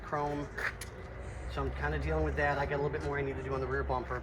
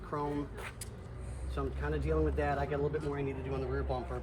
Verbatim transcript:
chrome. So I'm kind of dealing with that. I got a little bit more I need to do on the rear bumper.